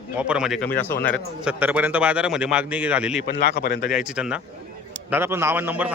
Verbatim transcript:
ऑफरमध्ये कमी जास्त होणार आहेत. सत्तरपर्यंत बाजारामध्ये मागणी झालेली, पण लाखापर्यंत द्यायची त्यांना. दादा आपलं नाव आणि नंबर